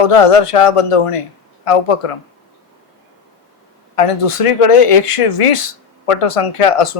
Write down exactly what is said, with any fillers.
चौदा हजार शाळा बंद होणे हा उपक्रम आणि दुसरीकडे एकशे वीस पटसंख्या असून